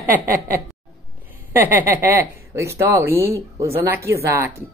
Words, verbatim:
O Stolinho usando a Kizak.